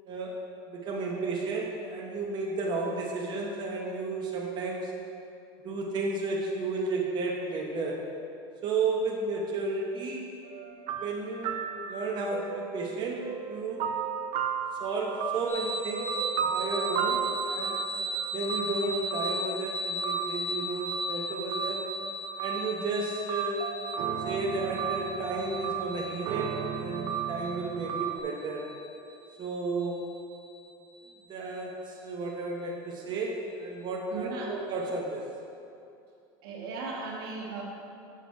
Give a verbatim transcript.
uh, become impatient and you make the wrong decisions and you sometimes do things which you will regret later. So, with maturity, when you learn how to be patient, you solve so many things by your own, and then you don't cry over them, and you, then you don't fret over them, and you just uh, say that uh, time is going to heal it and time will make it better. So that's what I would like to say. And what are Yeah, your thoughts on this? yeah. I mean, uh,